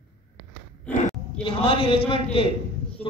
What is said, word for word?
कि हमारी रेजिमेंट के